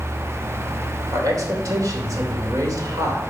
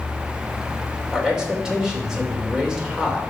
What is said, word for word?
Our expectations have been raised high